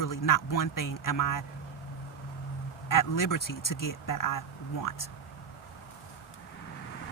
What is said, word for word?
Really, not one thing am I at liberty to get that I want.